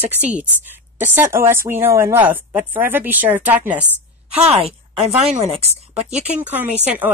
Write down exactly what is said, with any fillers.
succeeds. The CentOS we know and love, but forever be sure of darkness. Hi, I'm Vine Linux, but you can call me CentOS.